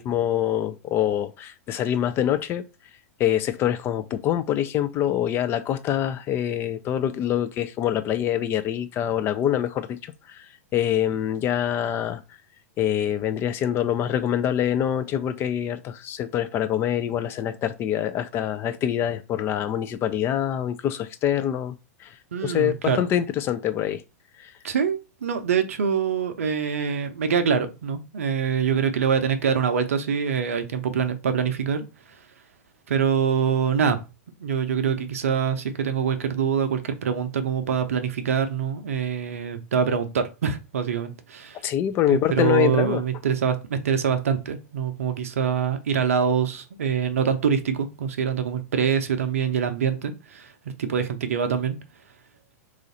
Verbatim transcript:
o de salir más de noche. Eh, sectores como Pucón, por ejemplo, o ya la costa, eh, todo lo, que- lo que es como la playa de Villarrica o Laguna, mejor dicho, em, ya eh, vendría siendo lo más recomendable de noche porque hay hartos sectores para comer, igual hacen acta- actividad- acta- actividades por la municipalidad o incluso externo. Mm, Entonces, claro. bastante interesante por ahí. Sí, no, de hecho, eh, me queda claro, ¿no? Eh, yo creo que le voy a tener que dar una vuelta, sí, eh, hay tiempo para planificar, pero nada, yo, yo creo que quizás si es que tengo cualquier duda, cualquier pregunta como para planificar, ¿no? Eh, te va a preguntar, básicamente. Sí, por mi Que- parte no hay Pero drama. me interesa, bas- me interesa bastante, ¿no? Como quizá ir a lados eh, no tan turísticos, considerando como el precio también y el ambiente, el tipo de gente que va también.